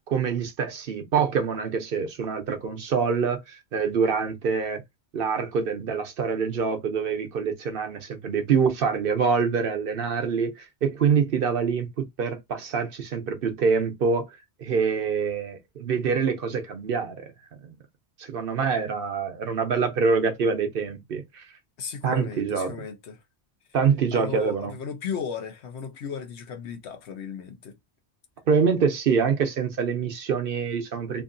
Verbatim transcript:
come gli stessi Pokémon, anche se su un'altra console, eh, durante l'arco de- della storia del gioco dovevi collezionarne sempre di più, farli evolvere, allenarli, e quindi ti dava l'input per passarci sempre più tempo e vedere le cose cambiare. Eh, Secondo me era, era una bella prerogativa dei tempi. Tanti Sicuramente, giochi, sicuramente. tanti giochi Avevano, avevano. avevano più ore, avevano più ore di giocabilità probabilmente. Probabilmente sì, anche senza le missioni, diciamo,